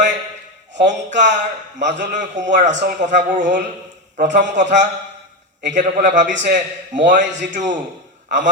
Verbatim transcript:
শংকাৰ মাজলৈ সোমোৱাৰ আচল কথাবোৰ হ'ল, প্ৰথম কথা এখেতসকলে ভাবিছে মই যিটো